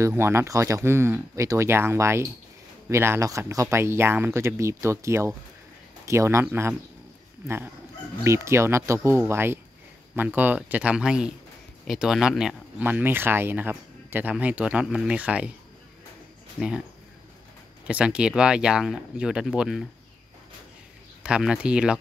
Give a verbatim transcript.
หัวน็อตเขาจะหุ้มไอตัวยางไว้เวลาเราขันเข้าไปยางมันก็จะบีบตัวเกลียวเกลียวน็อตนะครับนะบีบเกลียวน็อตตัวผู้ไว้มันก็จะทำให้ไอตัวน็อตเนี่ยมันไม่คายนะครับจะทำให้ตัวน็อตมันไม่คายเนี่ยฮะจะสังเกตว่ายางอยู่ด้านบนทำหน้าที่ล็อก